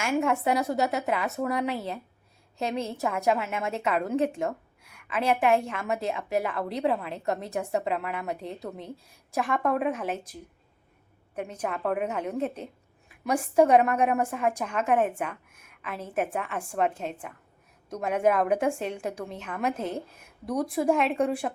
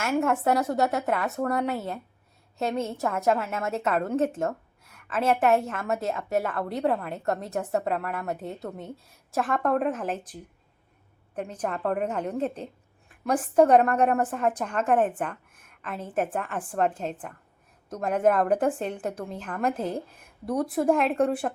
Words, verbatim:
Pan घासताना सुद्धा आता त्रास होणार नाही आहे हे मी चहाच्या भांड्यामध्ये काढून घेतलं. आणि आता ह्यामध्ये आपल्याला आवडीप्रमाणे कमी जास्त प्रमाणामध्ये तुम्ही चहा पावडर घालायची. तर मी चहा पावडर घालून घेते. मस्त गरमागरम असा हा चहा करायचा आणि त्याचा आस्वाद घ्यायचा. तुम्हाला जर आवडत असेल तर तुम्ही ह्यामध्ये दूधसुद्धा ॲड करू शकता.